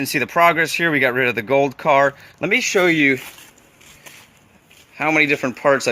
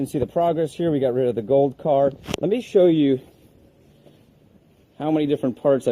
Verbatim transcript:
You can see the progress here. We got rid of the gold card. Let me show you how many different parts